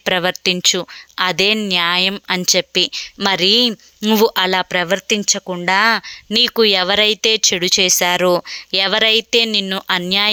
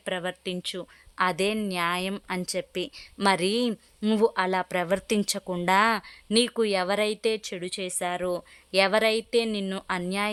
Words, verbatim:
ప్రవర్తించు, అదే న్యాయం అని చెప్పి. మరి నువ్వు అలా ప్రవర్తించకుండా నీకు ఎవరైతే చెడు చేశారో, ఎవరైతే నిన్ను అన్యాయం